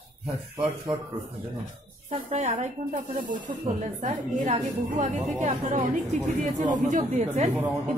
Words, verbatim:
Sir প্রায় আড়াই ঘন্টা আপনারা বৈঠক করলেন স্যার, এর আগে বহু আগে থেকে আপনারা অনেক চিঠি দিয়েছেন, অভিযোগ দিয়েছেন।